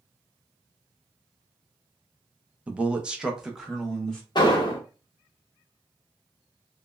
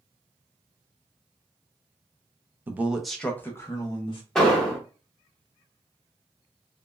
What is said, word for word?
The bullet struck the colonel in the